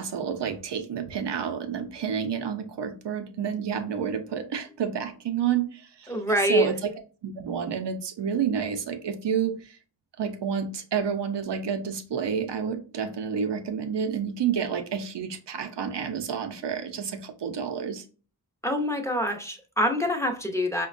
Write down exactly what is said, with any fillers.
hassle of, like, taking the pin out and then pinning it on the corkboard, and then you have nowhere to put the backing on. So Right. it's like a two in one, and it's really nice. Like, if you, like, want ever wanted, like, a display, I would definitely recommend it, and you can get, like, a huge pack on Amazon for just a couple dollars. Oh my gosh, I'm gonna have to do that.